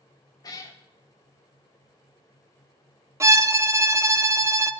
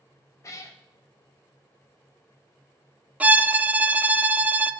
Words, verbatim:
(no speech)